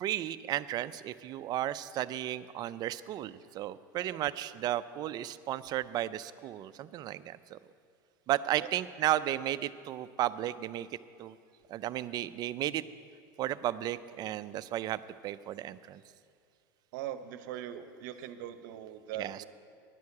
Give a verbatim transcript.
free entrance if you are studying on their school. So pretty much the pool is sponsored by the school, something like that. So, but I think now they made it to public. They make it to, I mean, they, they made it for the public, and that's why you have to pay for the entrance. Oh, before you you can go to the Yes.